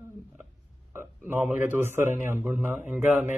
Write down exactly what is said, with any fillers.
నార్మల్గా చూస్తారని అనుకుంటున్నా. ఇంకా